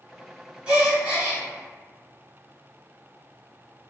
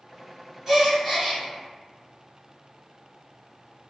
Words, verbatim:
(no speech)